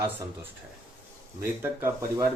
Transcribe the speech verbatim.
असंतुष्ट है। मृतक का परिवार